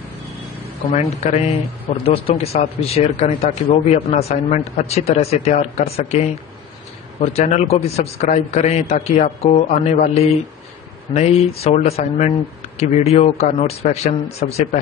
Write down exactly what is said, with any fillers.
Comment करें और दोस्तों के साथ भी शेयर करें ताकि वो भी अपना असाइनमेंट अच्छी तरह से तैयार कर सकें। और चैनल को भी सब्सक्राइब करें ताकि आपको आने वाली नई सोल्ड असाइनमेंट की वीडियो का नोटिफिकेशन सबसे पहले